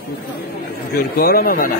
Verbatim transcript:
گرگارم منم